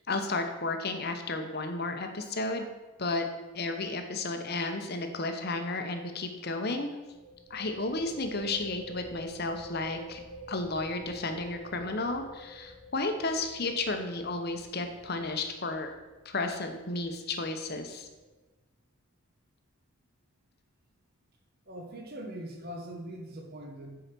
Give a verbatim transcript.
I'll start working after one more episode, but every episode ends in a cliffhanger and we keep going. I always negotiate with myself like a lawyer defending a criminal. Why does future me always get punished for present me's choices? Uh, future me is constantly disappointed.